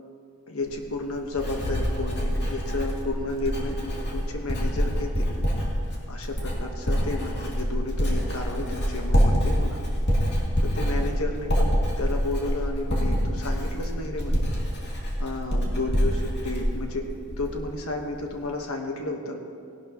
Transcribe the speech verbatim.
याची पूर्ण जबाबदारी कोण आहे, याचा पूर्ण निर्णय तुमचे मॅनेजर घेतील. अशा प्रकारचं ते म्हणतात की थोडी तुम्ही कारवाई तुमची म्हणते म्हणा. तर ते मॅनेजरने पण त्याला बोलवलं आणि म्हणे तू सांगितलंच नाही रे म्हणे दोन दिवस सुट्टी. म्हणजे तो तो म्हणे साहेब मी तर तुम्हाला सांगितलं होतं